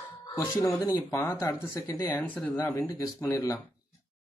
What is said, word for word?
கொஸ்டினை வந்து நீங்கள் பார்த்து அடுத்த செகண்டே ஆன்சர் இதுதான் அப்படின்ட்டு கெஸ் பண்ணிடலாம்.